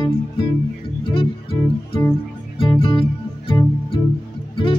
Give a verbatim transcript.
(no speech)